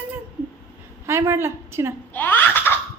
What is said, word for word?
Hi ಮಾಡ್ಲಾ ಚಿನ್ನ.